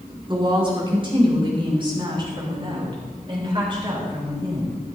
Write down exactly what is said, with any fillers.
The walls were continually being smashed from without and patched up from within.